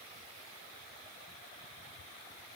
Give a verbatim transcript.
(no speech)